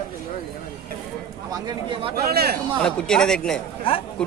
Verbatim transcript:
குட்டி என்ன